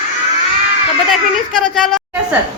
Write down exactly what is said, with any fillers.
તો બધા ફિનિશ કરો, ચાલો સર.